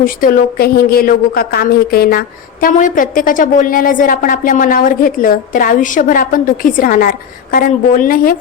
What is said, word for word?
कुछ तो लोग कहेंगे, लोगों का काम है कहना. त्यामुळे प्रत्येकाच्या बोलण्याला जर आपण आपल्या मनावर घेतलं तर आयुष्यभर आपण दुखीच राहणार. कारण बोलणं हे